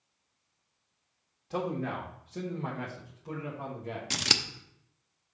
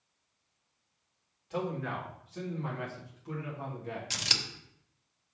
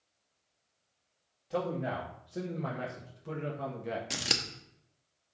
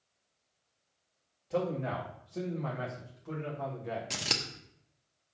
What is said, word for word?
Tell them now. Send them my message to put it up on the gat.